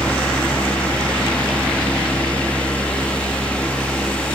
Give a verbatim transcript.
(no speech)